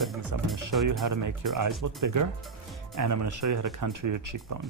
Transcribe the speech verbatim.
things. I'm going to show you how to make your eyes look bigger, and I'm going to show you how to contour your cheekbones.